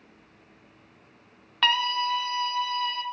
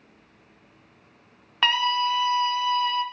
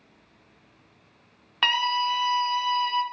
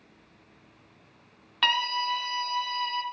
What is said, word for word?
(no speech)